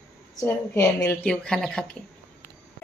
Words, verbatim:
चलो क्या मिलती हूँ खाना खा के।